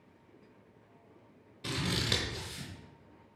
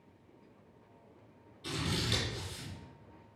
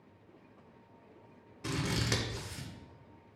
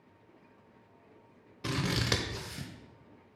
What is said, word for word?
(no speech)